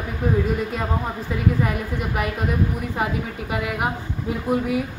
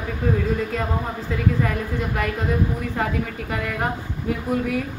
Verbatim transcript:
पे वीडियो लेके आ पाऊँ। आप इस तरीके से आईलैशेज अप्लाई कर दो, पूरी शादी में टिका रहेगा, बिल्कुल भी